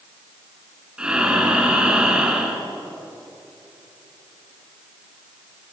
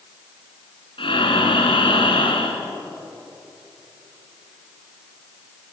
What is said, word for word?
(no speech)